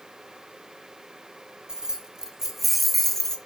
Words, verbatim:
(no speech)